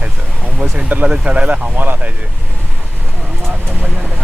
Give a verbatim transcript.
मुंबई सेंटरला ते चढायला हमाल असायचे.